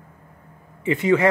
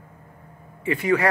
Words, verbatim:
If you have